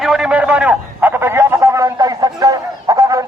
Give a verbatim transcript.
मेहरबानी